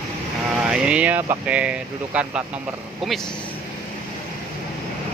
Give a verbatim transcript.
Nah, ini ya pakai dudukan plat nomor kumis.